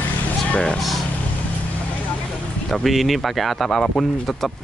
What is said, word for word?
Space. Tapi ini pakai atap apapun tetap